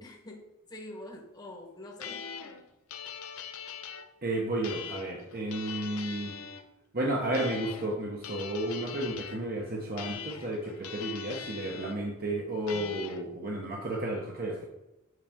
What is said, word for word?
Seguimos. O no sé. Eh, voy yo, a ver. em, bueno, a ver, me gustó, me gustó una pregunta que me habías hecho antes, la de qué preferirías, si leer la mente o, bueno, no me acuerdo qué era lo otro que habías